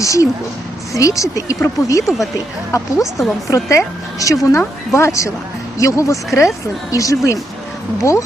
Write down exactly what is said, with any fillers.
жінку свідчити і проповідувати апостолам про те, що вона бачила його воскреслим і живим. Бог